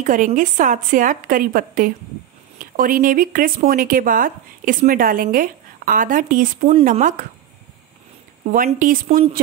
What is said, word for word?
करेंगे सात से आठ करी पत्ते और इन्हें भी क्रिस्प होने के बाद इसमें डालेंगे आधा टीस्पून नमक, वन टीस्पून